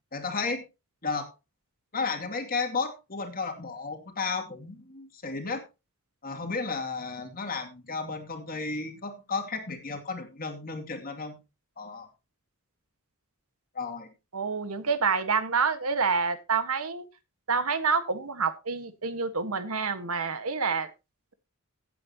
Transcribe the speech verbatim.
Để tao thấy được nó làm cho mấy cái bot của bên câu lạc bộ của tao cũng xịn á. À, không biết là nó làm cho bên công ty có có khác biệt gì không, có được nâng nâng trình lên không? Ờ. Rồi. Ồ, những cái bài đăng đó ý là tao thấy tao thấy nó cũng học y y như tụi mình ha, mà ý là